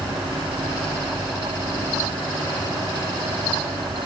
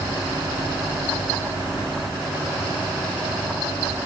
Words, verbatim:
(no speech)